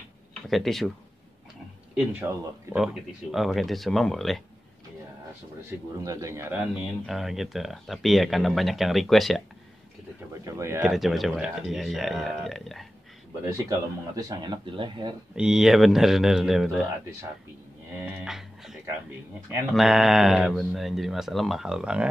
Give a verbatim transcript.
Pakai tisu. Insya Allah kita oh. pakai tisu. Oh, pakai tisu memang boleh. Iya, sebenarnya sih guru nggak nyaranin. Oh gitu. Tapi ya, ya karena banyak yang request ya. Kita coba-coba ya. Kita coba-coba. Iya, iya, iya, iya, iya. Sebenarnya sih kalau mau ngatis yang enak di leher. Iya benar benar benar. Itu ada sapinya, ada kambingnya. Enak. Nah, benar. Jadi masalah mahal banget.